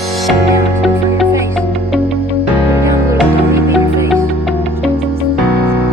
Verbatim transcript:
(no speech)